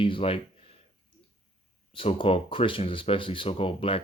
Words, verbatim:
these like so-called Christians, especially so-called black